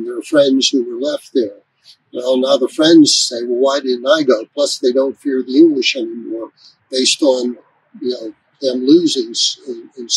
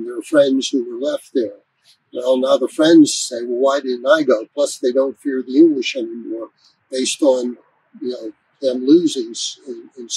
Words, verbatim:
their friends who were left there. Well, now the friends say, well, why didn't I go? Plus, they don't fear the English anymore based on, you know, them losing in, in